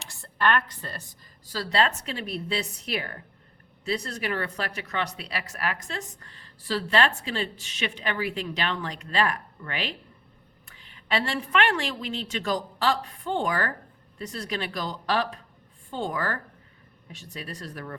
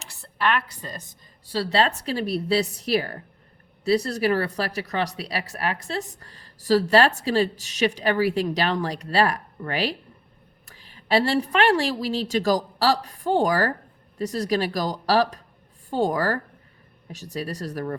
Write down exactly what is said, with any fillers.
x-axis. So that's going to be this here. This is going to reflect across the x-axis. So that's going to shift everything down like that, right? And then finally, we need to go up four. This is going to go up four. I should say this is the